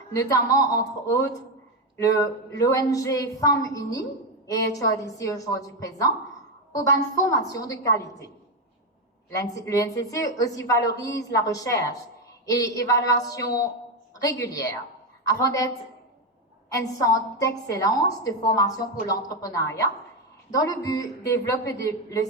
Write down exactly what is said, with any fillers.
notamment, entre autres, l'O N G Femmes Unies et H R D C aujourd'hui présent, pour une formation de qualité. Le N C C aussi valorise la recherche et évaluation régulière afin d'être un centre d'excellence de formation pour l'entrepreneuriat dans le but de développer le